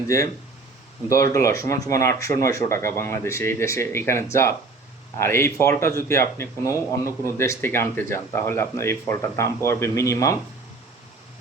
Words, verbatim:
যে দশ ডলার সমান সমান আটশো নয়শো টাকা বাংলাদেশে, এই দেশে এইখানে জাত। আর এই ফলটা যদি আপনি কোনো অন্য কোনো দেশ থেকে আনতে চান তাহলে আপনার এই ফলটার দাম পড়বে মিনিমাম